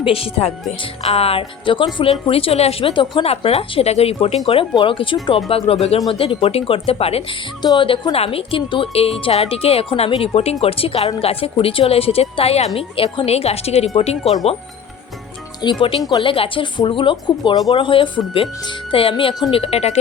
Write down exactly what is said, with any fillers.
বেশি থাকবে। আর যখন ফুলের কুঁড়ি চলে আসবে তখন আপনারা সেটাকে রিপোর্টিং করে বড় কিছু টব বা গ্রো ব্যাগের মধ্যে রিপোর্টিং করতে পারেন। তো দেখুন আমি কিন্তু এই চারাটিকে এখন আমি রিপোর্টিং করছি, কারণ গাছে কুঁড়ি চলে এসেছে, তাই আমি এখন এই গাছটিকে রিপোর্টিং করব। রিপোর্টিং করলে গাছের ফুলগুলো খুব বড় বড় হয়ে ফুটবে, তাই আমি এখন এটাকে